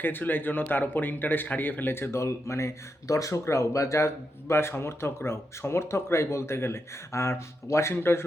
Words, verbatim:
খেয়েছিল, এই জন্য তার উপর ইন্টারেস্ট হারিয়ে ফেলেছে দল, মানে দর্শকরাও বা যা বা সমর্থকরাও সমর্থকরাই বলতে গেলে। আর ওয়াশিংটন